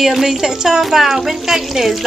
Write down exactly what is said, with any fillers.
Thì mình sẽ cho vào bên cạnh để